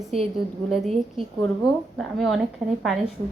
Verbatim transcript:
এই দুধগুলো দিয়ে কি করব, আমি অনেকখানি পানি